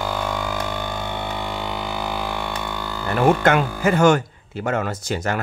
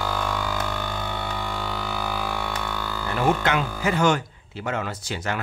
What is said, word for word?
Đấy, nó hút căng hết hơi thì bắt đầu nó chuyển sang